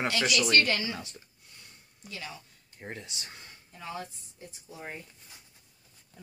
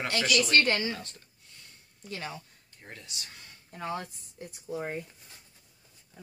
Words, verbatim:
In case you didn't, you know. Here it is. In all its its glory.